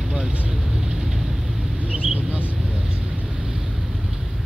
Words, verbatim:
Пальцы. Просто нас